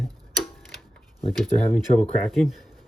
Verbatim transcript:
Like if they're having trouble cracking,